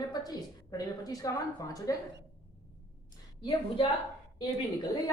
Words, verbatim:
पच्चीस, कड़ी में पच्चीस का मान पांच हो जाएगा। ये भुजा ए बी निकल गई।